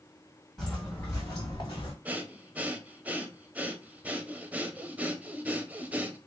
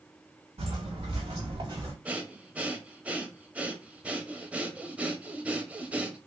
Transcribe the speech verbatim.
(no speech)